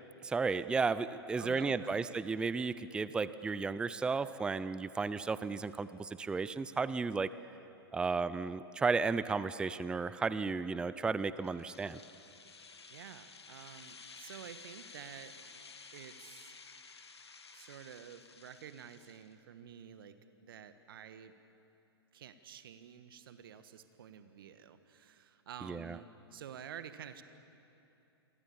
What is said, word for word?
Sorry. Yeah. w- Is there any advice that you maybe you could give like your younger self when you find yourself in these uncomfortable situations? How do you like um, try to end the conversation, or how do you you know try to make them understand? Yeah. Um, so I think that it's sort of recognizing for me, like, that I can't change somebody else's point of view. Yeah. Um, so I already kind of